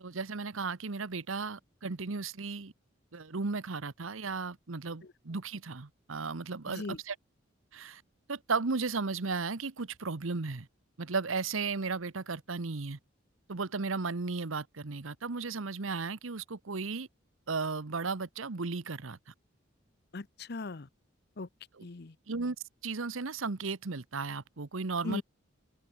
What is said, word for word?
तो जैसे मैंने कहा कि मेरा बेटा कंटिन्यूअसली अ, रूम में खा रहा था या मतलब दुखी था अ, मतलब अ, जी, अपसेट। तो तब मुझे समझ में आया कि कुछ प्रॉब्लम है। मतलब ऐसे मेरा बेटा करता नहीं है। तो बोलता मेरा मन नहीं है बात करने का। तब मुझे समझ में आया कि उसको कोई अ, बड़ा बच्चा बुली कर रहा था। अच्छा, तो ओके। इन स चीज़ों से ना संकेत मिलता है आपको। कोई हुँ, नॉर्मल